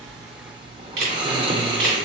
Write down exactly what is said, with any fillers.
(no speech)